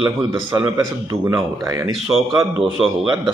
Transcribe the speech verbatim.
लगभग दस साल में पैसा दुगना होता है, यानी सौ का दो सौ होगा,